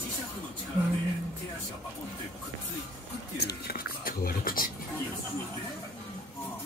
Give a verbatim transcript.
今日悪口。